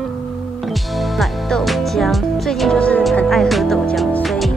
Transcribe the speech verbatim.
奶豆浆，最近就是很爱喝豆浆，所以